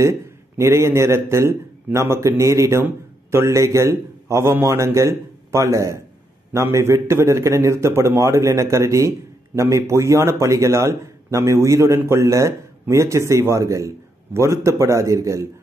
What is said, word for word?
நிறைய நேரத்தில் நமக்கு நேரிடும் தொல்லைகள், அவமானங்கள் பல. நம்மை வெட்டுவதற்கென நிறுத்தப்படும் ஆடுகள் என கருதி நம்மை பொய்யான பழிகளால் நம்மை உயிருடன் கொள்ள முயற்சி செய்வார்கள். வருத்தப்படாதீர்கள்.